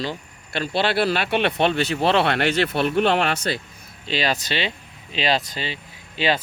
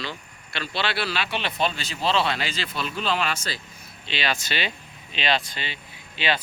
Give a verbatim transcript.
কারণ পরাগায়ন না করলে ফল বেশি বড় হয় না। এই যে ফলগুলো আমার আছে, এ আছে, এ আছে, এ আছে।